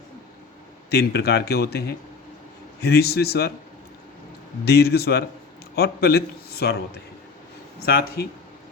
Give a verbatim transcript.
तीन प्रकार के होते हैं, ह्रस्व स्वर, दीर्घ स्वर और प्लुत स्वर होते हैं। साथ ही